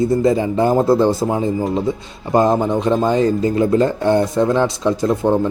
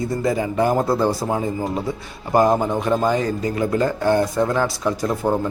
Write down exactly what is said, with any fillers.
ഇതിൻ്റെ രണ്ടാമത്തെ ദിവസമാണ് ഇന്നുള്ളത്. അപ്പോൾ ആ മനോഹരമായ Indian ക്ലബ്ബിലെ seven arts cultural forum